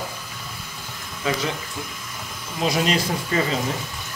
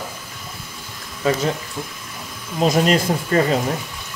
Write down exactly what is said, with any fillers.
Także może nie jestem wprawiony.